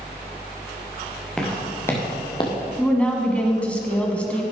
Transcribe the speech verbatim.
You are now beginning to scale the steep